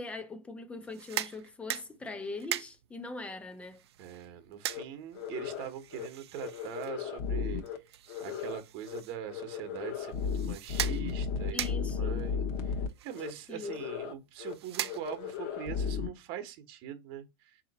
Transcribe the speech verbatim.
O público infantil achou que fosse pra eles e não era, né? É, no fim, eles estavam querendo tratar sobre aquela coisa da sociedade ser muito machista e isso. tudo mais. É, mas assim, se o público-alvo for criança, isso não faz sentido, né?